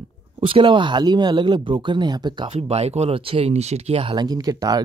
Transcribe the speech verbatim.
उसके अलावा हाल ही में अलग अलग ब्रोकर ने यहाँ पे काफ़ी बाय कॉल और अच्छे इनिशिएट किया, हालांकि इनके टारगेट